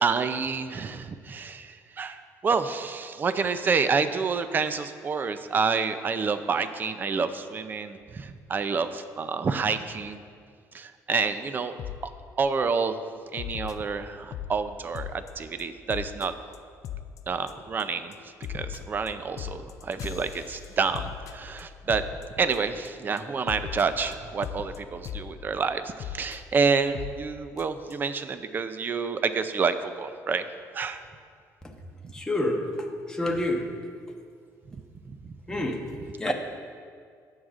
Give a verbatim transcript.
I Well, what can I say? I do other kinds of sports. I I love biking. I love swimming. I love uh, hiking, and you know, o- overall, any other outdoor activity that is not uh, running, because running also I feel like it's dumb. But anyway, yeah, who am I to judge what other people do with their lives? And you, well, you mentioned it because you, I guess you like football, right? Sure, sure do. Hmm. Yeah.